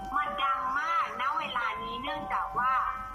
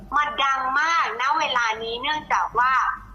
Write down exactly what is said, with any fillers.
มันดังมากณเวลานี้เนื่องจากว่า